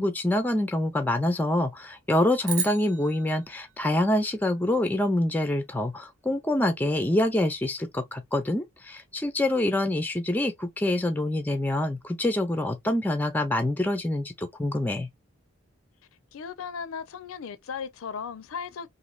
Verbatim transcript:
고 지나가는 경우가 많아서 여러 정당이 모이면 다양한 시각으로 이런 문제를 더 꼼꼼하게 이야기할 수 있을 것 같거든. 실제로 이런 이슈들이 국회에서 논의되면 구체적으로 어떤 변화가 만들어지는지도 궁금해. 기후변화나 청년 일자리처럼 사회적